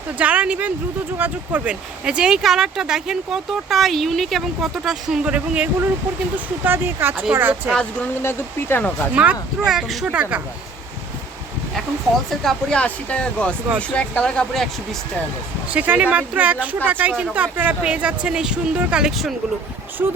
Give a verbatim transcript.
তো যারা নেবেন দ্রুত যোগাযোগ করবেন। এই যে এই কালারটা দেখেন কতটা ইউনিক এবং কতটা সুন্দর, এবং এগুলোর উপর কিন্তু সুতা দিয়ে কাজ করা আছে, কাজগুলো কিন্তু একদম পিটানো কাজ, মাত্র একশো টাকা। এখন ফলসের কাপড়ে আশি টাকা গজ, দুশো এক কালার কাপড়ে একশো বিশ টাকা গজ, সেখানে মাত্র একশো টাকায় কিন্তু আপনারা পেয়ে যাচ্ছেন এই সুন্দর কালেকশনগুলো।